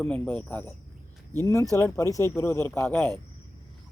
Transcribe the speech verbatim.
என்பதற்காக. இன்னும் சிலர் பரிசை பெறுவதற்காக